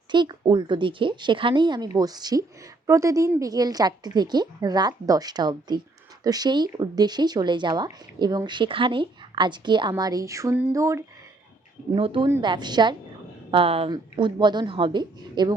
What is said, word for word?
ঠিক উল্টো দিকে সেখানেই আমি বসছি প্রতিদিন বিকেল চারটে থেকে রাত দশটা অবধি। তো সেই উদ্দেশ্যেই চলে যাওয়া এবং সেখানে আজকে আমার এই সুন্দর নতুন ব্যবসার উদ্বোধন হবে এবং